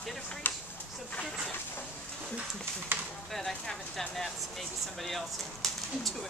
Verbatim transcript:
Get a free subscription. But I haven't done that, so maybe somebody else will do it.